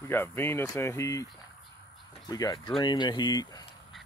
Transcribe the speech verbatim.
We got Venus in heat. We got Dream in heat.